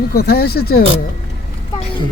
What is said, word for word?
তুমি কোথায় এসেছো?